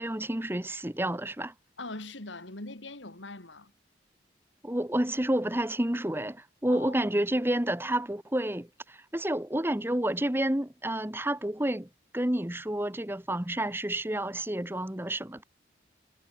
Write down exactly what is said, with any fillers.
用清水洗掉的是吧？嗯，是的，你们那边有卖吗？我我其实我不太清楚诶，我我感觉这边的他不会，而且我感觉我这边呃，他不会跟你说这个防晒是需要卸妆的什么的。